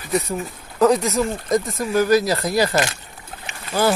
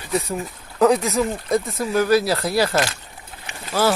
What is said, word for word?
Este es un, oh, este es un, este es un bebé ñaja ñaja. Ah.